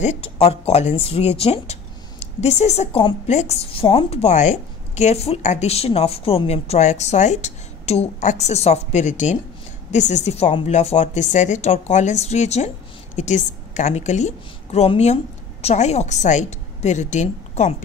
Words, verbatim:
or Collins reagent. This is a complex formed by careful addition of chromium trioxide to excess of pyridine. This is the formula for the Seret or Collins reagent. It is chemically chromium trioxide pyridine complex.